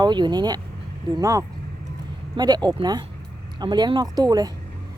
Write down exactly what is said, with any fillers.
เอาอยู่ในเนี้ยอยู่นอกไม่ได้อบนะเอามาเลี้ยงนอกตู้เลย